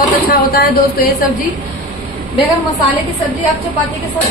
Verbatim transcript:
बहुत अच्छा होता है दोस्तों ये सब्जी। बैगन मसाले की सब्जी आप चपाती के साथ